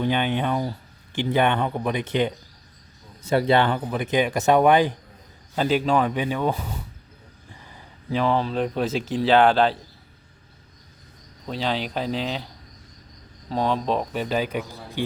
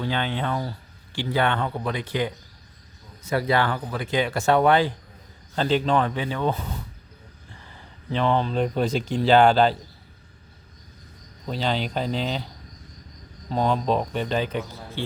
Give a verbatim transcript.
ใหญ่เฮากินยาเฮาก็บ่ได้แค่ชักยาเฮาก็บ่ได้แค่ก็เศร้าไว้อันเด็กน้อยเป็นเนี่ยโอ้ยอมเลยเพื่อจะกินยาได้ผู้ใหญ่ใครแน่หมอบอกแบบใดก็กิน